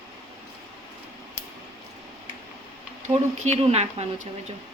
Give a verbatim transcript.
થોડું ખીરું નાખવાનું છે. હવે જો